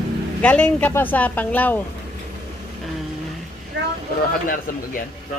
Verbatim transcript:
Galing ka pa sa Panglao. Ah. Pero hagnaras mo kagyan.